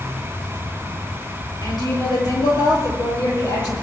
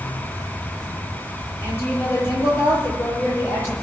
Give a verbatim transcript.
And do you know the Dingle Bells that go near the edge of